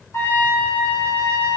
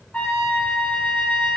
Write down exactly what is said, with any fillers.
(no speech)